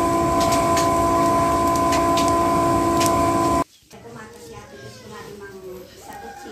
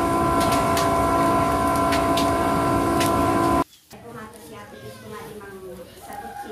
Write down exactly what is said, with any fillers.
(no speech)